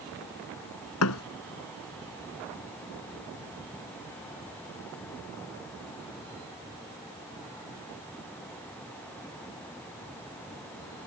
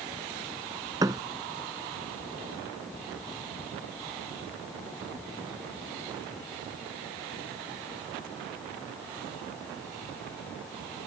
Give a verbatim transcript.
(no speech)